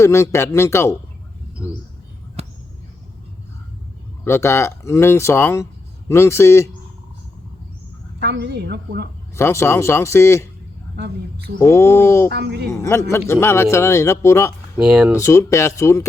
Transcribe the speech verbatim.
หนึ่งแปดหนึ่งเก้าแล้วก็หนึ่งสองหนึ่งสี่ตามอยู่ดิเนาะปูเนาะสองสองสองสี่โอ้มันมันมาลักษณะนี้นะปูเนาะศูนย์แปดศูนย์